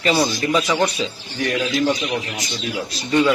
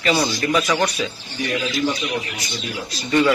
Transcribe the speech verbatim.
কেমন ডিম বাচ্চা করছে? জি, এটা ডিম বাচ্চা করছে মাত্র দুইবার। দুইবার